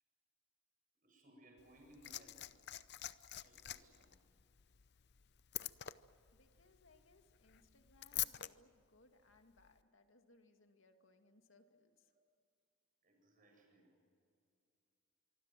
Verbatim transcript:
So we are going in together. Just one second. Because I guess Instagram is both good and bad. That is the reason we are going in circles. Exactly.